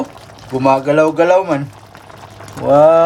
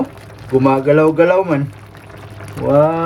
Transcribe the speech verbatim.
Gumagalaw-galaw man. Wow.